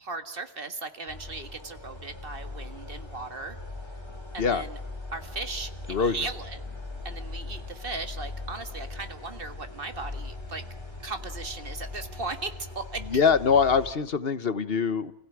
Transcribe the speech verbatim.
hard surface, like, eventually it gets eroded by wind and water, and Yeah. then our fish Erosion. inhale it, and then we eat the fish, like, honestly, I kinda wonder what my body, like, composition is at this point, like Yeah, no, I I've seen some things that we do